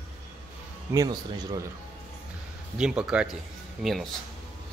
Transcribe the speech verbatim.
Минус Range Rover. Дим Покати. Минус.